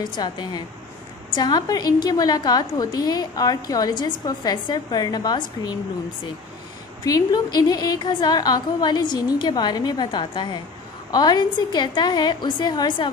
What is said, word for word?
चाहते हैं, जहां पर इनकी मुलाकात होती है आर्कियोलॉजिस्ट प्रोफेसर बर्नबास ग्रीनब्लूम से। ग्रीनब्लूम इन्हें एक हज़ार आंखों वाली जीनी के बारे में बताता है और इनसे कहता है उसे हर सवाल